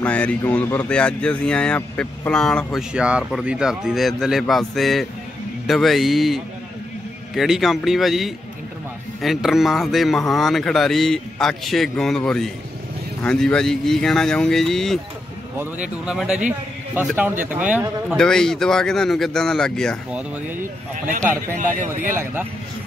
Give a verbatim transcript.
Mary Gondpur ते अज असीं आए हैं पिपलां हुशियारपुर की धरती के इधरले पासे दुबई। किहड़ी कंपनी भाजी? इंटरमास के महान खिडारी अक्षय गोंदपुर जी। हाँ जी भाजी, की कहना चाहोगे जी? बहुत वधिया टूरनामेंट है जी, फर्स्ट राउंड जित गए हैं। दुबई तो आके तुहानूं किदां दा लग गया? बहुत वधिया जी, अपने घर पिंड आके वधिया लगदा।